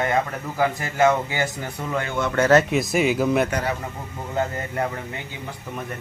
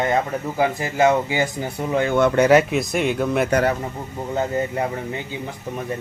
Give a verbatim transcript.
આપણે દુકાન છે એટલે આવો ગેસ ને ચૂલો એવો આપણે રાખીએ છીએ. ગમે ત્યારે આપણે ભૂખ ભૂખ લાગે એટલે આપણે મેગી મસ્ત મજાની